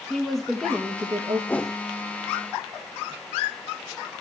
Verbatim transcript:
He was beginning to get open.